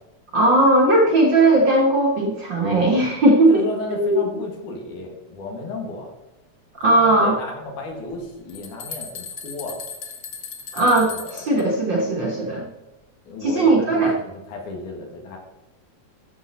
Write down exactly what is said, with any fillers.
哦，那可以做那个干锅比肠哎。所以说咱这肥肠不会处理，我没弄过。肥肠你得啊拿什么白酒洗，拿面粉搓，这啊，个是的，是的，是的，是的。其实我我这你做的。个太太费劲了，这个还